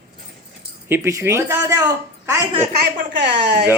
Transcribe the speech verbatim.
ही पिशवी काय काय पण